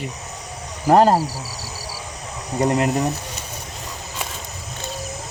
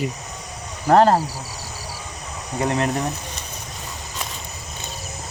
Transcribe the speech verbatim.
না না আমি গেলে মেরে দেবেন।